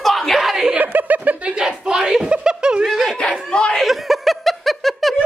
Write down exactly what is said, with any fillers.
fuck out of here! You think that's funny? You think that's funny?